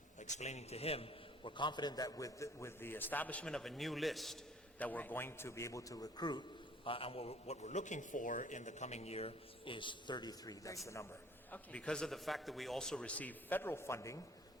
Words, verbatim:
Explaining to him, we're confident that with the, with the establishment of a new list that we're going to be able to recruit, uh, and what we're, what we're looking for in the coming year is thirty-three. That's the number. Okay. Because of the fact that we also receive federal funding